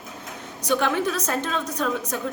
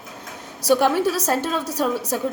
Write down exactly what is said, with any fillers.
So coming to the center of the circuit